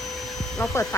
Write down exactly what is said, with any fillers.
เราเปิดไฟ